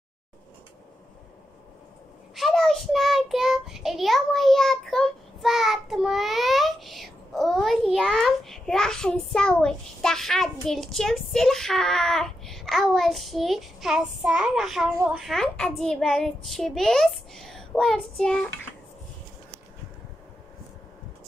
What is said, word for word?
هلا وشناكم؟ اليوم وياكم فاطمة، واليوم راح نسوي تحدي الشيبس الحار. أول شي هسا راح أروح أجيب الشيبس وارجع.